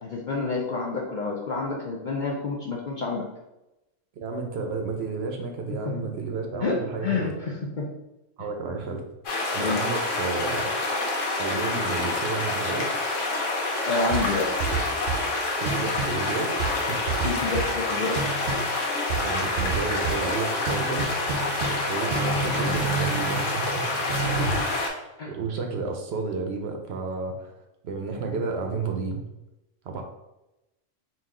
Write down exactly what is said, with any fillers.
هتتمنى ان هي تكون عندك، ولو هتكون عندك هتتمنى ان هي تكون ما تكونش عندك. يا عم انت ما ما تقلبهاش نكد يا عم، ما تقلبهاش، اعمل لي حاجة حلوة. هقول لك على حاجة حلوة. عندك آه، فيلمين زي سينما الخيال. آه، عندي في بس إيه، في بس إيه. وفي مدارس الرياض برضه، وفي معهد الملك وشكل قصاد غريبة. ف بما إن إحنا كده قاعدين فاضيين، طبعا